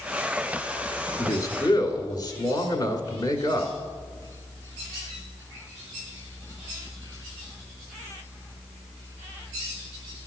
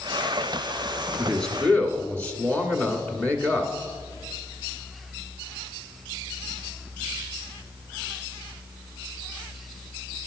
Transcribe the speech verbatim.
His bill was long enough to make up.